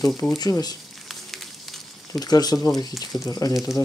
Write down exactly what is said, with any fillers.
Что получилось? Тут, кажется, два вахитика. А нет, это